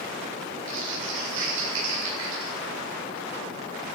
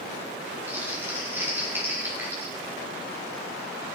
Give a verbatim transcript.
(no speech)